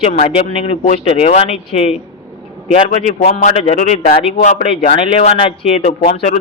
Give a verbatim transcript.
માધ્યમિકની post રહેવાની છે। ત્યાર પછી ફોર્મ માટે જરૂરી તારીખો આપણે જાણી લેવાના છીએ। તો ફોર્મ શરૂ